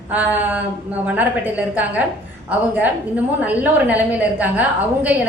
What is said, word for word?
வண்ணாரப்பேட்டையில் இருக்காங்க. அவங்க இன்னமும் நல்ல ஒரு நிலைமையில இருக்காங்க. அவங்க